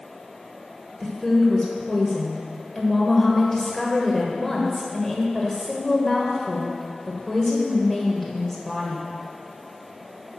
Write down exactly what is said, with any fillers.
The food was poisoned, and while Muhammad discovered it at once and ate but a single mouthful, the poison remained in his body.